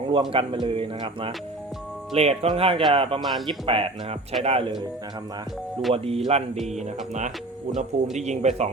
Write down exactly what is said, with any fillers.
รวมกันไปเลยนะครับนะเรทค่อนข้างจะประมาณยี่สิบแปดนะครับใช้ได้เลยนะครับนะรัวดีลั่นดีนะครับนะอุณหภูมิที่ยิงไปสอง